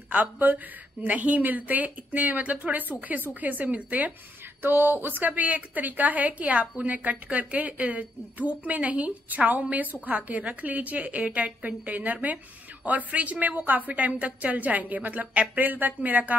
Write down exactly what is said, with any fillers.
अब नहीं मिलते इतने, मतलब थोड़े सूखे सूखे से मिलते हैं। तो उसका भी एक तरीका है कि आप उन्हें कट करके धूप में नहीं, छांव में सुखा के रख लीजिए एयर टाइट कंटेनर में, और फ्रिज में वो काफी टाइम तक चल जाएंगे। मतलब अप्रैल तक मेरा काम